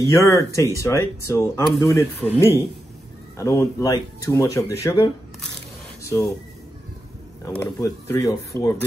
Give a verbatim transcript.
your taste, right? So I'm doing it for me. I don't like too much of the sugar, so I'm gonna put three or four of this.